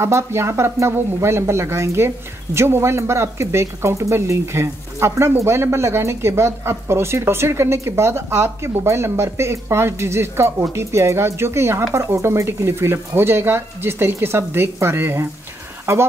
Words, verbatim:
अब आप यहाँ पर अपना वो मोबाइल नंबर लगाएंगे जो मोबाइल नंबर आपके बैंक अकाउंट में लिंक है। अपना मोबाइल नंबर लगाने के बाद अब प्रोसीड प्रोसीड करने के बाद आपके मोबाइल नंबर पे एक पाँच डिजिट का ओटीपी आएगा जो कि यहाँ पर ऑटोमेटिकली फिलअप हो जाएगा, जिस तरीके से आप देख पा रहे हैं। अब